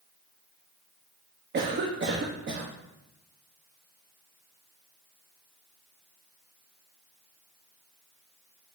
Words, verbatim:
(no speech)